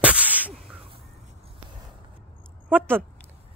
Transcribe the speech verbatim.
What the?